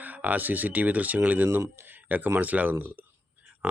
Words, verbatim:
ആ C C T V ദൃശ്യങ്ങളിൽ നിന്നും ഒക്കെ മനസ്സിലാകുന്നത്.